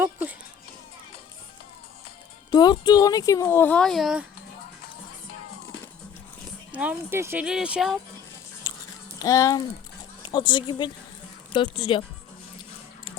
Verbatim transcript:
Çok dört yüz on iki mi? Oha ya. Yani de şeyleri şey yap. Ee, otuz iki bin dört yüz yap.